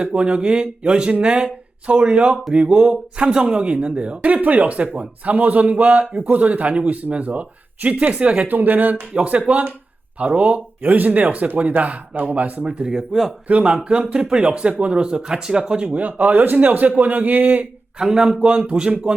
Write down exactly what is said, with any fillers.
역세권역이 연신내, 서울역, 그리고 삼성역이 있는데요. 트리플 역세권, 삼 호선과 육 호선이 다니고 있으면서 지티엑스가 개통되는 역세권, 바로 연신내 역세권이다 라고 말씀을 드리겠고요. 그만큼 트리플 역세권으로서 가치가 커지고요. 어, 연신내 역세권역이 강남권, 도심권